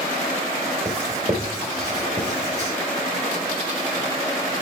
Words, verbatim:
(no speech)